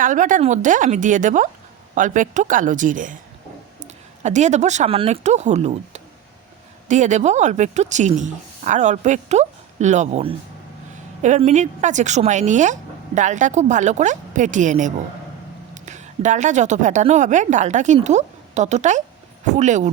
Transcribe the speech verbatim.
ডাল বাটার মধ্যে আমি দিয়ে দেব অল্প একটু কালো জিরে, আর দিয়ে দেবো সামান্য একটু হলুদ, দিয়ে দেব অল্প একটু চিনি আর অল্প একটু লবণ। এবার মিনিট পাঁচেক সময় নিয়ে ডালটা খুব ভালো করে ফেটিয়ে নেব। ডালটা যত ফেটানো হবে ডালটা কিন্তু ততটাই ফুলে উঠবে।